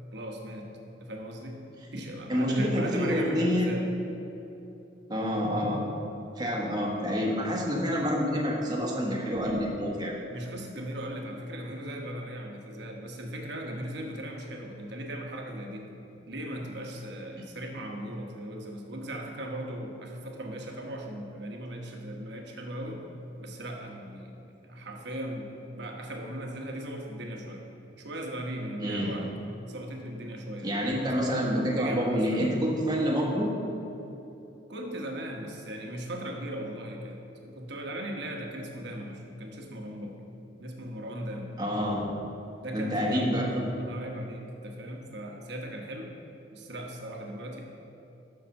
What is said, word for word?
خلاص مات، أنت فاهم قصدي؟ مفيش المشكله ملوش ان في اعتبار جامد الدنيا. بالنسبه لي. اه اه فعلا اه تقريبا انا حاسس ان فعلا بعد ما الدنيا بقت تزال اصلا جماهيره قلت موت يعني. مش قصه جماهيره قلت، على فكره جماهيره زادت بعد ما رجع من الاعتزال، بس الفكره جماهيره زادت بطريقه مش حلوه. انت ليه تعمل حركه زي دي؟ ليه ما تبقاش آه، صريح مع جمهورك زي ويجز مثلا؟ ويجز على فكره برضو اخر فتره ما بقتش اتابعه عشان اغانيه ما بقتش ما بقتش حلوه قوي. بس لا يعني حرفيا بقى اخر اغنيه نزلها دي ظبطت الدنيا شويه، شويه صغيرين من غير امم وقت، ظبطت لي الدنيا شويه. يعني انت مثلا بتتابع رجع بابلو ليه؟ انت كنت فان لبابلو؟ كنت زمان بس يعني مش فتره كبيره والله. كانت كنت الاغاني اللي هي ده كان اسمه داما، مش ما كانش اسمه مروان بابلو، كان اسمه مروان داما. اه ده كان انت قديم في، بقى. الله يعيب عليك، انت فاهم، فساعتها كان حلو. بس لا الصراحه دلوقتي